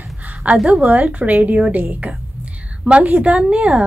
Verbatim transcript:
අද World Radio Day එක. මං හිතන්නේ